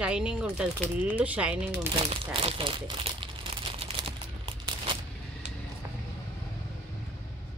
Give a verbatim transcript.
Shining ఉంటుంది, full shining ఉంటుంది శారీస్ అయితే.